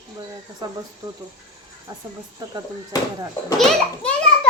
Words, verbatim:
बघा कसा बसतो तो. असं बसतं का तुमच्या घरात?